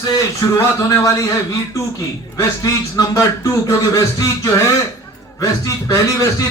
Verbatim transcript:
से शुरुआत होने वाली है वी टू की, वेस्टीज नंबर टू, क्योंकि वेस्टीज जो है, वेस्टीज पहली वेस्टीज